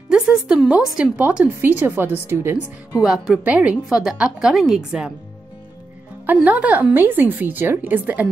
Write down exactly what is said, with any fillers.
This is the most important feature for the students who are preparing for the upcoming exam. Another amazing feature is the